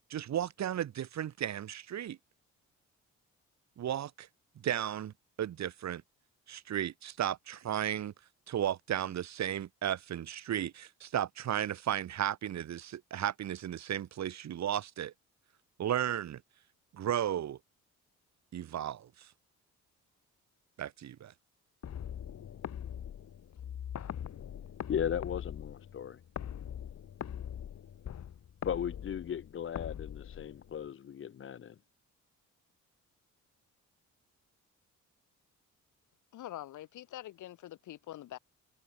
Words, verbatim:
Just walk down a different damn street. Walk down a different street. Stop trying to walk down the same effing street. Stop trying to find happiness, happiness in the same place you lost it. Learn, grow, evolve. Back to you, Beth. Yeah, that wasn't my story. But we do get glad in the same clothes we get mad in. Hold on, repeat that again for the people in the back.